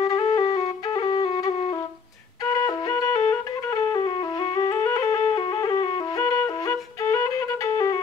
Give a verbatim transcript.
(no speech)